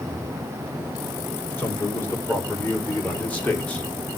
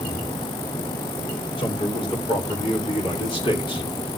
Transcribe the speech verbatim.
Sumter was the property of the United States.